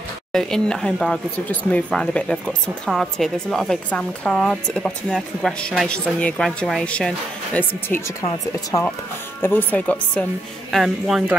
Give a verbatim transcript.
So in Home Bargains, we've just moved around a bit. They've got some cards here. There's a lot of exam cards at the bottom there. Congratulations on your graduation. There's some teacher cards at the top. They've also got some um, wine glasses.